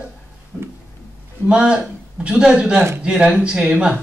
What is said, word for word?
માં જુદા જુદા જે રંગ છે એમાં